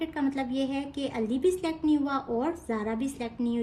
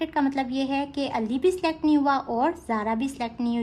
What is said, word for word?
का मतलब ये है कि अली भी सिलेक्ट नहीं हुआ और ज़ारा भी सिलेक्ट नहीं हुई।